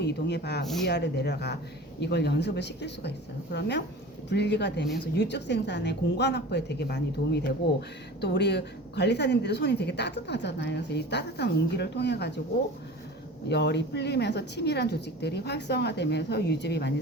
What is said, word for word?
이동해봐, 위아래 내려가, 이걸 연습을 시킬 수가 있어요. 그러면 분리가 되면서 유축 생산에 공간 확보에 되게 많이 도움이 되고, 또 우리 관리사님들의 손이 되게 따뜻하잖아요. 그래서 이 따뜻한 온기를 통해 가지고 열이 풀리면서 치밀한 조직들이 활성화되면서 유즙이 많이